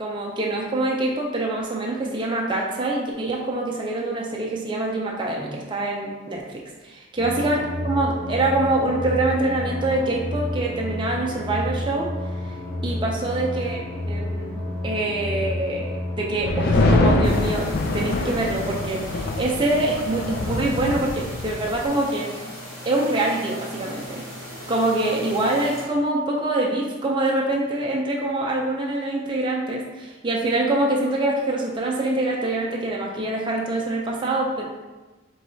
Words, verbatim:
como que no es como de K-pop, pero más o menos, que se llama Katsa, y que ellas como que salieron de una serie que se llama Dream Academy, que está en Netflix. Que básicamente como, era como un programa de entrenamiento de K-pop que terminaba en un survival show, y pasó de que, eh, de que, como Dios mío, tenéis que verlo, porque ese es muy, muy bueno, porque de verdad como que es un reality, básicamente. Como que igual es como un poco de beef, como de repente entre como algunas de las integrantes, y al final como que siento que las que resultaron ser integrantes, obviamente que además que ya dejaron todo eso en el pasado, pues,